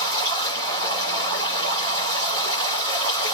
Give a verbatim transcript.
(no speech)